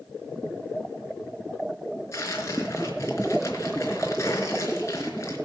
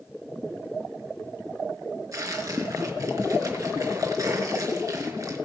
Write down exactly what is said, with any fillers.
(no speech)